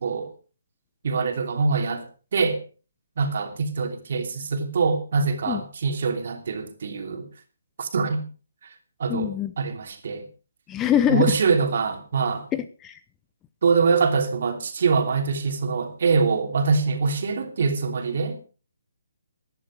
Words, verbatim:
こう、言われるがままやって、なんか適当に提出すると、なぜうん。か金賞になってるっていうことが、あうんの、うん。ありまして、面白いのが、まあ、どうでもよかったんですけど、まあ、父は毎年その絵を私に教えるっていうつもりで、